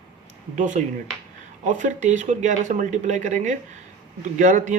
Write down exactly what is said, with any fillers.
दो सौ यूनिट। और फिर तेईस को ग्यारह से मल्टीप्लाई करेंगे तो ग्यारह तीन